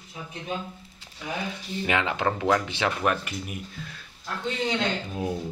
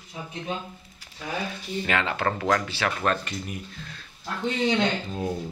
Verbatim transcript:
Sakit bang. Sakit. Ini anak perempuan bisa buat gini. Aku ingin nih. Oh.